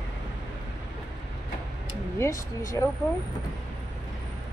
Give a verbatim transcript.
Yes, die is open.